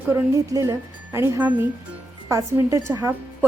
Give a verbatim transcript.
करून घेतलेलं आणि हा मी पाच मिनटं चहा